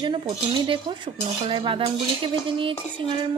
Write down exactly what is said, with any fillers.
জন্য প্রথমেই দেখো শুকনো খোলায় বাদামগুলিকে ভেজে নিয়েছি সিঙ্গারার